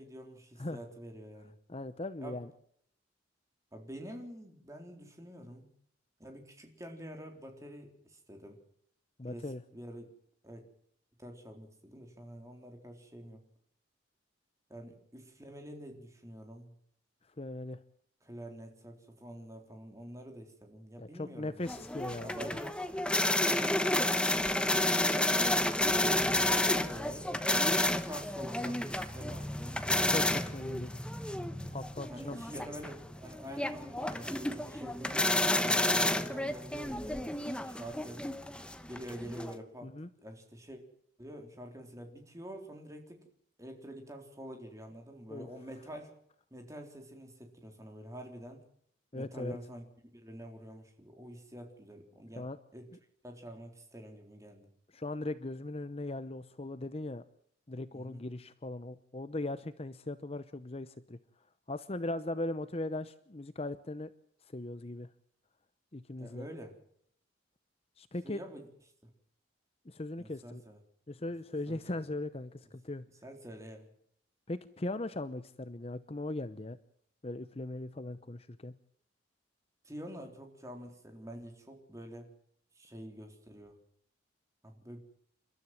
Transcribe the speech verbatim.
Gidiyormuş hissiyatı veriyor yani. Yani tabii Ya, yani. ya benim ben düşünüyorum. Ya bir küçükken bir ara bateri istedim. Bateri. Klasik bir ara, evet, gitar çalmak istedim de şu an hani onlara karşı şeyim yok. Yani üflemeli de düşünüyorum. Üflemeli. Klarnet, saksafonla falan onları da istedim. Ya Ya çok bilmiyorum. nefes istiyor ya. Patlatacağım. Ja. Ska bli ett hem till Nina. Geliyor geliyor böyle pat. Yani işte şey diyor, şarkı mesela bitiyor sonra direkt elektro gitar sola geliyor, anladın mı? Böyle Of. o metal metal sesini hissettiriyor sana böyle harbiden. Evet Metaller evet. sanki birbirine vuruyormuş gibi. O hissiyat güzel. Şu Yani an elektro gitar çalmak isterim gibi geldi. şu an direkt gözümün önüne geldi o solo dedin ya. Direkt Hı onun hı. girişi falan. O, o da gerçekten hissiyat olarak çok güzel hissettiriyor. Aslında biraz daha böyle motive eden ş- müzik aletlerini seviyoruz gibi Ya ikimiz de. öyle. Ş- İşte ya bu Peki işte. sözünü Ya sen kestim. söyle. Ne sö- söyleyeceksen söyle kanka, sıkıntı yok. Sen söyle ya. Peki piyano çalmak ister miydin? Aklıma o geldi ya. Böyle üflemeli falan konuşurken. Piyano çok çalmak isterim. Bence çok böyle şey gösteriyor. Ha, böyle